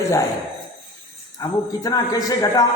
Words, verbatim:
जाए। अब वो कितना कैसे घटा